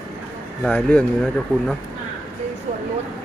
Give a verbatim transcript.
หลายเรื่องอยู่นะเจ้าคุณเนาะ